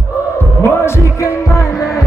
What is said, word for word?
Hoje quem manda